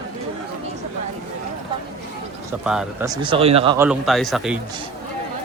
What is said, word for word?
Sa pare. Tapos gusto ko yung nakakulong tayo sa cage.